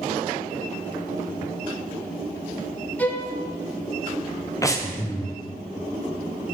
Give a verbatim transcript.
(no speech)